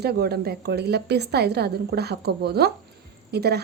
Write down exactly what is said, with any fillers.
ಗೋಡಂಬಿ ಹಾಕ್ಕೊಳ್ಳಿ, ಇಲ್ಲ ಪಿಸ್ತಾ ಇದ್ರೆ ಅದನ್ನು ಕೂಡ ಹಾಕ್ಕೋಬೋದು. ಈ ಥರ